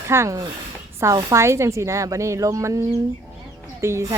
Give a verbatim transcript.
ข้างเสาไฟจังสีนะบัดนี้ลมมันตี